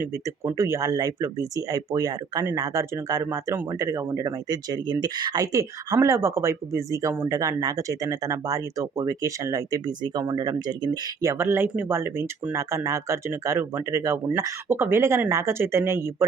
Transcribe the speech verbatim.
వెతుక్కుంటూ వాళ్ళ లైఫ్లో బిజీ అయిపోయారు. కానీ నాగార్జున గారు మాత్రం ఒంటరిగా ఉండడం అయితే జరిగింది. అయితే అమల ఒకవైపు బిజీగా ఉండగా నాగ చైతన్య తన భార్యతో ఒక వెకేషన్లో అయితే బిజీగా ఉండడం జరిగింది. ఎవరి లైఫ్ని వాళ్ళు పెంచుకున్నాక నాగార్జున గారు ఒంటరిగా ఉన్న ఒకవేళ కానీ నాగ చైతన్య ఇప్పుడు